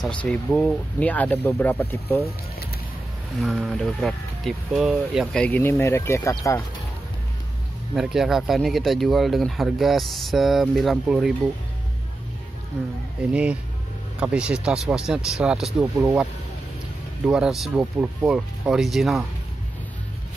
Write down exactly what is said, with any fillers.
seratus ribu. Ini ada beberapa tipe. Nah, ada beberapa tipe yang kayak gini mereknya Kakak. Mereknya Kakak ini kita jual dengan harga sembilan puluh ribu. Nah, ini kapasitas wasnya seratus dua puluh watt, dua ratus dua puluh volt original.